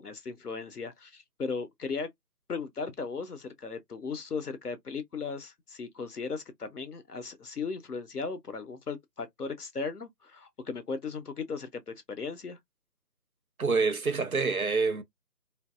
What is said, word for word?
esta influencia, pero quería preguntarte a vos acerca de tu gusto, acerca de películas, si consideras que también has sido influenciado por algún fa- factor externo o que me cuentes un poquito acerca de tu experiencia. Pues fíjate, eh,